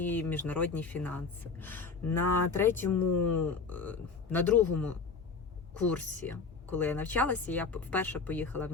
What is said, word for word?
і міжнародні фінанси. На третьому, на другому курсі, коли я навчалася, я вперше поїхала в